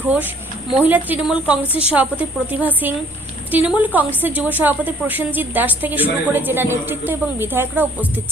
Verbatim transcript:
ঘোষ, মহিলা তৃণমূল কংগ্রেসের সভাপতি প্রতিভা সিং, তৃণমূল কংগ্রেসের যুব সভাপতি প্রসেনজিৎ দাস থেকে শুরু করে জেলা নেতৃত্ব এবং বিধায়করা উপস্থিত।